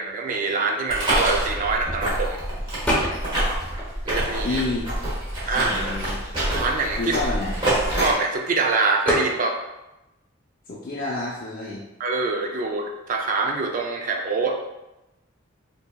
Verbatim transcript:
มันก็มีร้านที่มันปกติน้อยนะสำหรับผมมันจะมีอ่าร้านอย่างที่ผมบอกเนี่ยซุกี้ดาราเคยได้ยินป่ะซุกี้ดาราเคยเอออยู่สาขามันอยู่ตรงแถวโอ๊ต